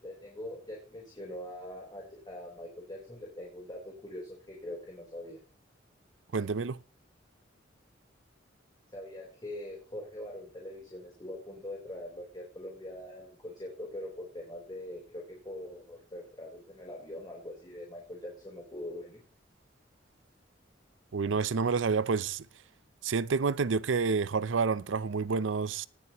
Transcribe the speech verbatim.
Le tengo, ya que mencionó a, a- a Michael Jackson, le tengo un dato curioso que creo que no sabía. Cuéntemelo. Sabía que Jorge Barón Televisión estuvo a punto de traerlo aquí a Colombia en un concierto, pero por temas de, creo que por retrasos en el avión o algo así de Michael Jackson no pudo venir. Uy, no, ese no me lo sabía, pues sí tengo entendido que Jorge Barón trajo muy buenos